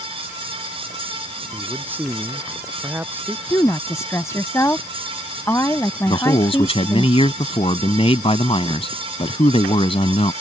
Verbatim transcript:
She would see me, perhaps speak. Do not distress yourself. I, like my The holes, which had many years before been made by the miners, but who they were is unknown.